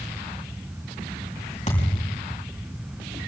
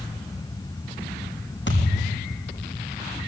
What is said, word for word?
(no speech)